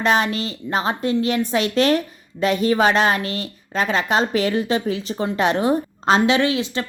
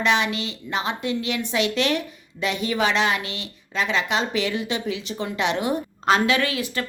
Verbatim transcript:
వడ అని, north Indians అయితే దహీ వడ అని రకరకాల పేర్లతో పిలుచుకుంటారు. అందరూ ఇష్ట